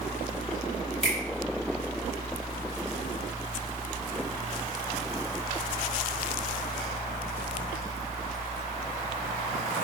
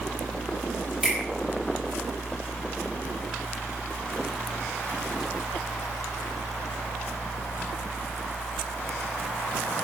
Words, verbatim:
(no speech)